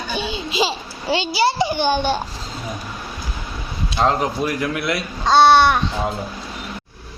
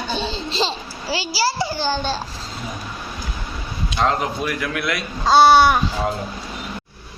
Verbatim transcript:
હાલ તો પૂરી જમી લઈ. હાલો.